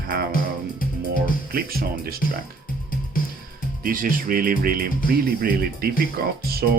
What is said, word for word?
have um, more clips on this track. This is really, really, really, really difficult. So